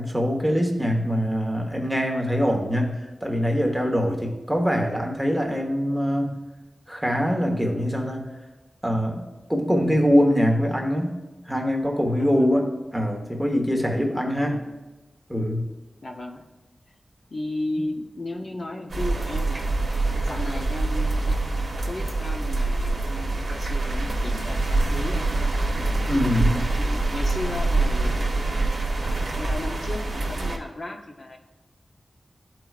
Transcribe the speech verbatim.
số cái list nhạc mà em nghe mà thấy ổn nha. Tại vì nãy giờ trao đổi thì có vẻ là anh thấy là em uh, khá là kiểu như sao ta, uh, cũng cùng cái gu âm nhạc với anh á, hai anh em có cùng cái gu á, uh, thì có gì chia sẻ giúp anh ha. Ừ. Dạ vâng. Thì nếu như nói về gu của em, dạo này em không biết sao nhưng mà thật sự là tình cảm lý em. Ừ. Ngày xưa thì vài năm trước em nghe nhạc rap thì phải